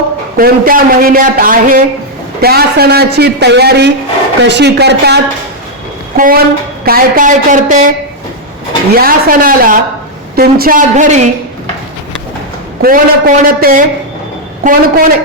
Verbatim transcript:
कोणत्या महिन्यात आहे, त्या सणाची तयारी कशी करतात, कोण काय काय करते, या सणाला तुमच्या घरी कोण कोणते कोण कोण